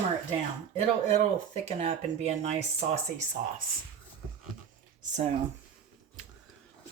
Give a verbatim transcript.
simmer it down. It'll, it'll thicken up and be a nice saucy sauce. So